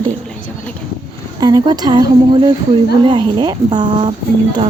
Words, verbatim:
ওলাই যাব লাগে। এনেকুৱা ঠাইসমূহলৈ ফুৰিবলৈ আহিলে বা